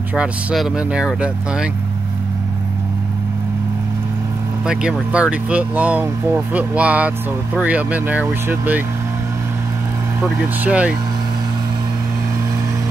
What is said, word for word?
Try to set them in there with that thing. I think them are thirty foot long, four foot wide, so the three of them in there, we should be in pretty good shape.